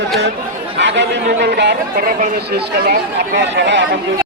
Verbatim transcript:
আগামী মঙ্গলবার শেষ খেলা আপনারা সবাই আমন্ত্রিত।